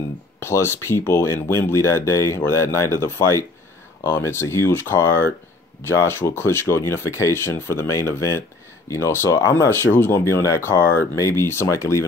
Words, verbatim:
plus people in Wembley that day or that night of the fight. Um, it's a huge card. Joshua Klitschko unification for the main event. You know, so I'm not sure who's going to be on that card. Maybe somebody can leave